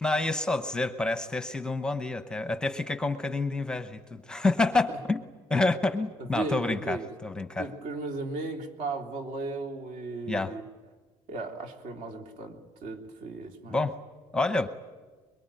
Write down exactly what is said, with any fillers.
Não, ia só dizer, parece ter sido um bom dia. Até, até fica com um bocadinho de inveja e tudo. Não, estou a Tive, brincar, tive. estou a brincar. Tive com os meus amigos, pá, valeu e Yeah. yeah, acho que foi o mais importante. de- de- Foi isso mesmo. Bom, olha,